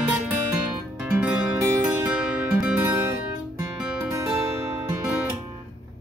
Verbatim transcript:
(no speech)